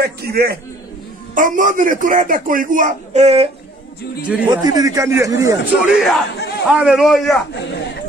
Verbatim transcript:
Kire omothi ni turenda kuigua eh Julia Julia Haleluya.